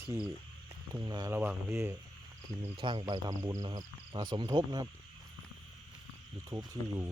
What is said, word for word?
ที่ทุ่งนาระหว่างที่ทีมช่างไปทำบุญนะครับมาสมทบนะครับ ยูทูบ ที่อยู่